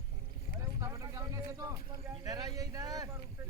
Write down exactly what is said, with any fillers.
अरे उठा बेटा, जाओ कैसे तो इधर आइए इधर।